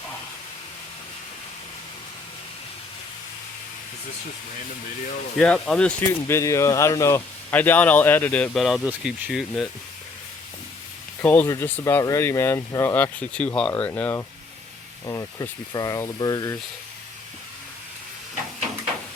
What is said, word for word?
Is this just random video? Or yep, I'm just shooting video. I don't know. I doubt I'll edit it, but I'll just keep shooting it. Coals are just about ready, man. They're actually too hot right now. I'm gonna crispy fry all the burgers.